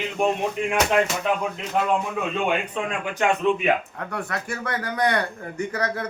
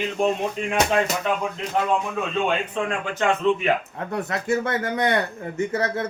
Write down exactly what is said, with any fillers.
બહુ મોટી ના થાય, ફટાફટ દેખાડવા માંડો. જો એકસો ને પચાસ રૂપિયા. આ તો શાકીરભાઈ તમે દીકરા કરતા